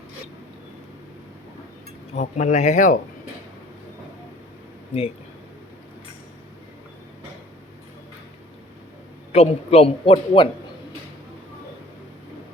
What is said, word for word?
ออกมาแล้วนี่กลมๆอ้วนๆ